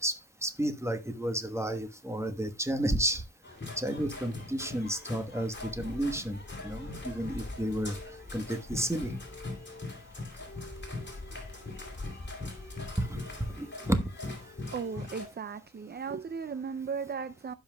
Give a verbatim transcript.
s- speed like it was alive or a dead challenge. Childhood competitions taught us determination, you know, even if they were completely silly. Oh, exactly. And also, do you remember that some